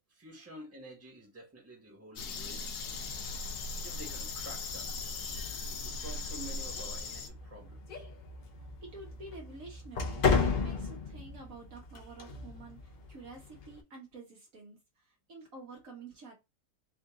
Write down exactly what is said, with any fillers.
Fusion energy is definitely the holy grail. If they can crack that, it will solve so many of our energy problems. See? It would be revolutionary. It makes you think about the power of human curiosity and persistence in overcoming challenges.